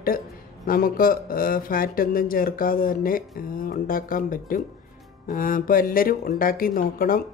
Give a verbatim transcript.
നമുക്ക് ഫാറ്റൊന്നും ചേർക്കാതെ തന്നെ ഉണ്ടാക്കാൻ പറ്റും. അപ്പോൾ എല്ലാവരും ഉണ്ടാക്കി നോക്കണം.